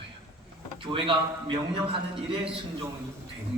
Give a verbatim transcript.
교회가 명령하는 일에 순종이 되는